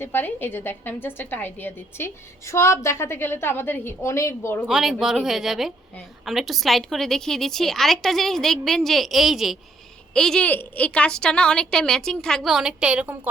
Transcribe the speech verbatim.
রাখতে পারি। এই যে দেখেন আমি জাস্ট একটা আইডিয়া দিচ্ছি, সব দেখাতে গেলে তো আমাদের অনেক বড় অনেক বড় হয়ে যাবে। আমরা একটু স্লাইড করে দেখিয়ে দিচ্ছি। আরেকটা জিনিস দেখবেন যে এই যে এই যে এই কাজটা না অনেকটা ম্যাচিং থাকবে, অনেকটা এরকম